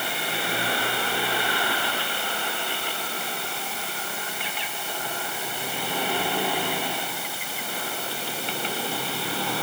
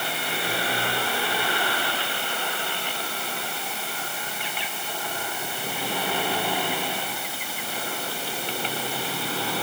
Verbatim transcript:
(no speech)